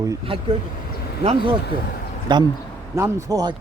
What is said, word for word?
학교 남소학교 남 남소학교